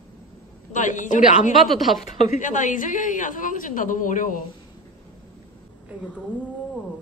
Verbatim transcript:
나 이주경이랑 우리 안 봐도 답 답이. 야 나 이주경이랑 서강준 나 너무 어려워. 이게 너무